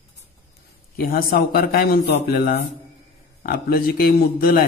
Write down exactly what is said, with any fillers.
की हा सावकार काय म्हणतो आपल्याला, आपलं जे काही मुद्दल आहे